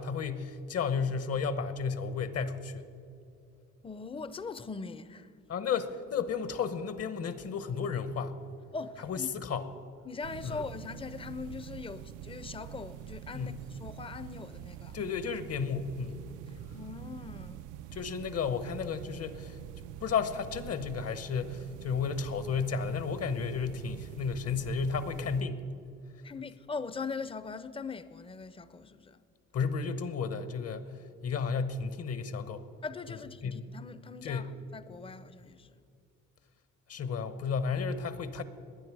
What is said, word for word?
他会叫，就是说要把这个小乌龟带出去。哦，这么聪明啊！那个那个边牧超聪明，那个边牧能听懂很多人话哦，还会思考。你这样一说，我想起来，就他们就是有就是小狗，就按那个说话按钮的那个。对对，就是边牧，嗯。嗯。就是那个，我看那个就是。不知道是他真的这个还是就是为了炒作是假的，但是我感觉就是挺那个神奇的，就是他会看病。看病哦，我知道那个小狗，它是在美国那个小狗是不是？不是不是，就中国的这个一个好像叫婷婷的一个小狗。啊，对，就是婷婷，他们他们家在国外好像也是。是国外我不知道，反正就是他会他